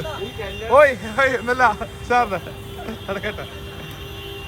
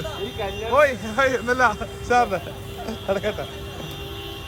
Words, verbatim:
ഓയ് ഓയ് എന്നല്ല സാറിന് നടക്കട്ടെ.